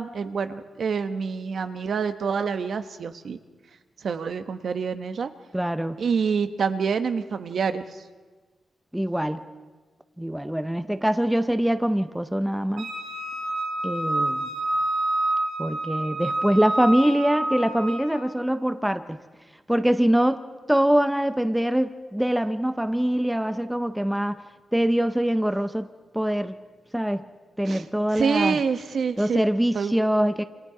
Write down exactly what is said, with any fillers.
eh, bueno, eh, mi amiga de toda la vida, sí o sí, seguro que confiaría en ella. Claro. Y también en mis familiares. Igual, igual. Bueno, en este caso yo sería con mi esposo nada más. Eh, porque después la familia, que la familia se resuelva por partes. Porque si no, todos van a depender de la misma familia, va a ser como que más tedioso y engorroso poder, ¿sabes? Tener todos sí, sí, los sí. servicios, hay que